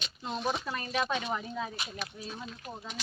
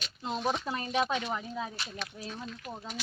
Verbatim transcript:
നോമ്പ് തുറക്കണതിൻ്റെ ആ പരിപാടിയും കാര്യമൊക്കെ അല്ലേ, അപ്പോൾ വേഗം വന്ന് പോകാൻ